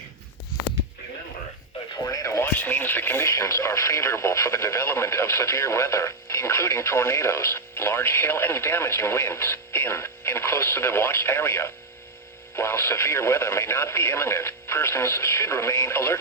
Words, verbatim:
Remember, a tornado watch means the conditions are favorable for the development of severe weather, including tornadoes, large hail and damaging winds, in and close to the watch area. While severe weather may not be imminent, persons should remain alert